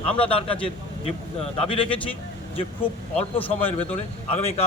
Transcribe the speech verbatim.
আমরা তার কাছে দাবি রেখেছি যে খুব অল্প সময়ের ভেতরে আগামীকাল